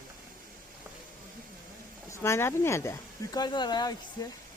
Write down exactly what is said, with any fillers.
İsmail abi nerede? Yukarıdalar ayağı ikisi.